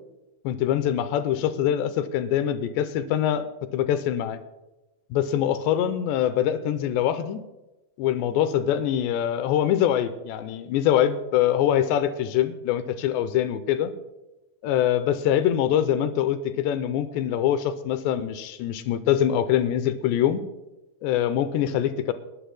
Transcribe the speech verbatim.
كنت بانزل مع حد والشخص ده للأسف كان دايمًا بيكسّل، فأنا كنت باكسّل معاه. بس مؤخرًا آه، بدأت أنزل لوحدي، والموضوع صدّقني آه، هو ميزة وعيب، يعني ميزة وعيب آه، هو هيساعدك في الgym لو أنت تشيل أوزان وكده. آآ بس عيب الموضوع زي ما أنت قُلت كده، إنه ممكن لو هو شخص مثلًا مش مش ملتزم أو كده إنه ينزل كل يوم، آآ ممكن يخلّيك تك